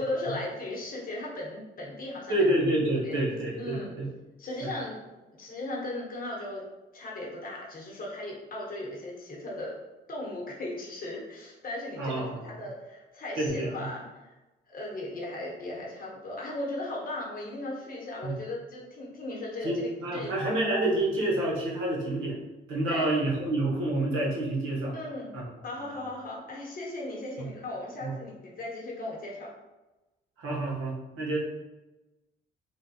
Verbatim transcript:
都是来自于世界，它本本地好像对对对对对对对嗯，对，实际上实际上跟跟澳洲差别不大，只是说它有澳洲有一些奇特的动物可以吃，但是你真的说啊，它的菜对对对，系的话，呃，也也还也还差不多。哎，我觉得好棒，我一定要去一下。我觉得就听听你说这个这个行啊，还还没来得及介绍其他的景点，等到对，以后有空我们再继续介绍嗯，啊。好好好好好，哎，谢谢你，谢谢你，好，那我们下次好，你你再继续跟我介绍。好，好，好，那就